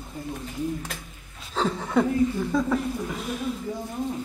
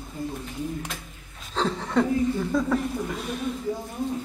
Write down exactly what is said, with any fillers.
Lamborghini.